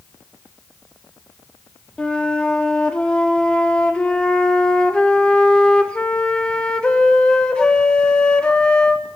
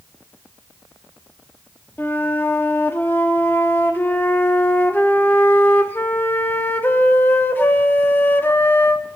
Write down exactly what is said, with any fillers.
(no speech)